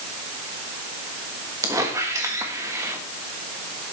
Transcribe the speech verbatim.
(no speech)